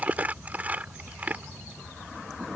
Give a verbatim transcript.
(no speech)